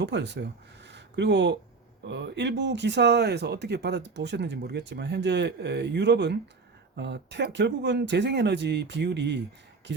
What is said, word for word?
높아졌어요. 그리고 어, 일부 기사에서 어떻게 받아보셨는지 모르겠지만 현재 에, 유럽은 어, 태, 결국은 재생에너지 비율이